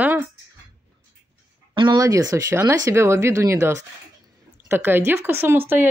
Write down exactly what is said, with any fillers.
А? Молодец вообще. Она себя в обиду не даст. Такая девка самостоятельная.